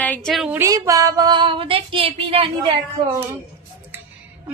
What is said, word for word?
একজন উড়ি বাবা আমাদের টেপি রানী দেখো।